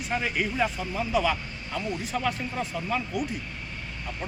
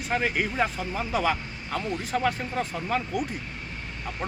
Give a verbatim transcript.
ଓଡ଼ିଶାରେ ଏଇଭଳିଆ ସମ୍ମାନ ଦେବା ଆମ ଓଡ଼ିଶାବାସୀଙ୍କର ସମ୍ମାନ କେଉଁଠି? ଆପଣ